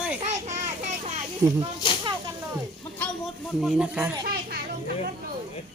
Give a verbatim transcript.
ใช่ค่ะใช่ค่ะยี่สิบฟองเท่ากันเลยมันเท่าหมดหมดหมดเลยใช่ค่ะลงทั้งหมดเลย